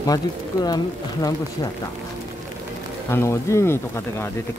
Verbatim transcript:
マジックランドシアター、あのディーニーとかでが出てく